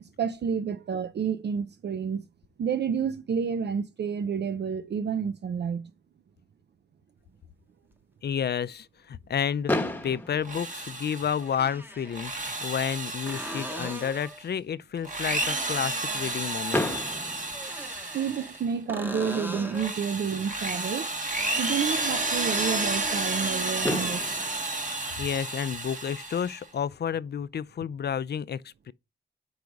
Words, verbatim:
especially with the e-ink screens. They reduce glare and stay readable even in sunlight. Yes, and paper books give a warm feeling. When you sit under a tree, it feels like a classic reading moment. E-books make outdoor reading easier during travel. You do not have to worry about carrying everyone books. Yes, and bookstores offer a beautiful browsing experience.